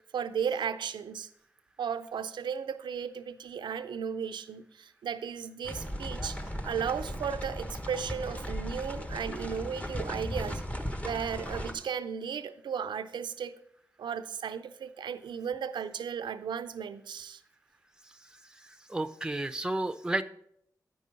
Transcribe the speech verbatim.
for their actions or fostering the creativity and innovation. That is, this speech allows for the expression of new and innovative ideas where uh, which can lead to artistic or scientific and even the cultural advancements. Okay, so like